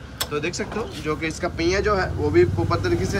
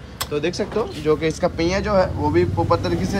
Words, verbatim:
तो देख सकते हो जो कि इसका पहिया जो है वो भी ऊपर तरीके से